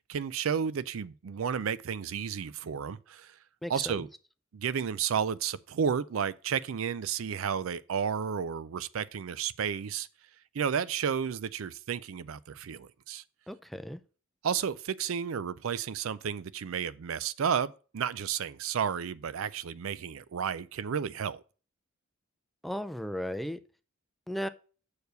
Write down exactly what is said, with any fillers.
can show that you want to make things easy for them. Makes Also, sense. giving them solid support, like checking in to see how they are or respecting their space, you know, that shows that you're thinking about their feelings. Okay. Also, fixing or replacing something that you may have messed up, not just saying sorry, but actually making it right, can really help. All right. Now,